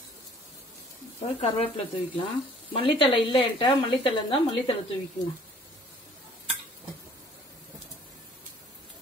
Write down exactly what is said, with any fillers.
இப்போ கருவேப்பிலை தூவிக்கலாம். மல்லித்தலை இல்லை என்கிட்ட, மல்லித்தலை இருந்தால் மல்லித்தலை தூவிக்கலாம்.